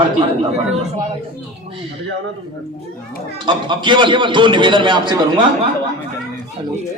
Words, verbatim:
अब अब केवल दो निवेदन मैं आपसे करूंगा।